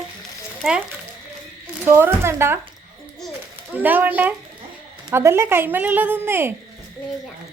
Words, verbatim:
ഏ ചോറുന്നുണ്ടാ? ഇതാ വേണ്ടേ? അതല്ലേ കൈമലുള്ളതെന്ന്.